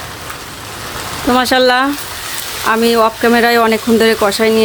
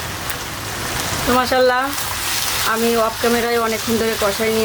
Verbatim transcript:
তো মাশাআল্লাহ আমি অফ ক্যামেরায় অনেকক্ষণ ধরে কষাই নিয়ে